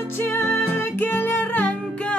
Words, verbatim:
que le arranca